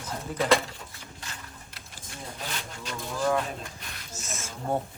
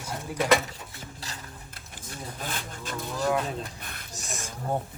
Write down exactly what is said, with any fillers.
Ang bigat. Wow. Smoke